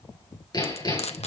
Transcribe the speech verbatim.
(no speech)